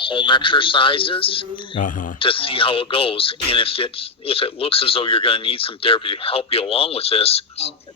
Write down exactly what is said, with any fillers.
home exercises uh-huh. to see how it goes. And if it if it looks as though you're going to need some therapy to help you along with this,